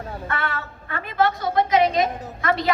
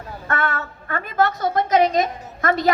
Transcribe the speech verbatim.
हम ही box open करेंगे। हम